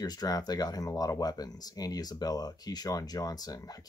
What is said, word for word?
year's draft, they got him a lot of weapons. Andy Isabella, Keyshawn Johnson,